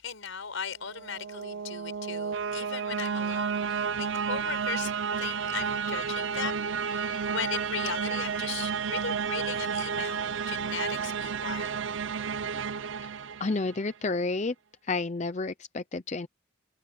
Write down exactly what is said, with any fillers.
And now I automatically do it too, even when I'm alone. My coworkers think I'm judging them, when in reality I'm just really reading an email. Genetics meanwhile. Another trait I never expected to enjoy.